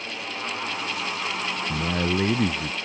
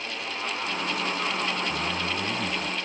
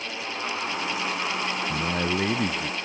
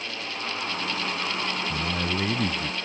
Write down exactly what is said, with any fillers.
My lady.